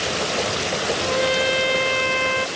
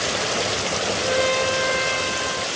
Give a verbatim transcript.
(no speech)